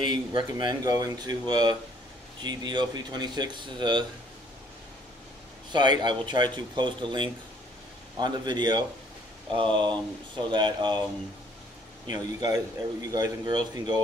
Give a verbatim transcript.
We recommend going to uh, G D O P twenty-six's uh, site. I will try to post a link on the video um, so that um, you know you guys, you guys and girls can go